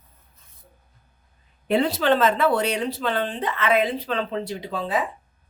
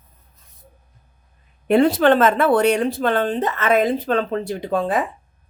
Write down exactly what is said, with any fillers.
எலுமிச்சை பழமாக இருந்தால் ஒரு எலுமிச்சை பழம் வந்து அரை எலுமிச்சை பழம் புழிஞ்சு விட்டுக்கோங்க.